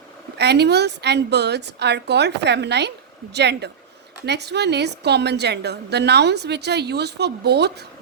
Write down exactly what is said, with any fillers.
Animals and birds are called feminine gender. Next one is common gender. The nouns which are used for both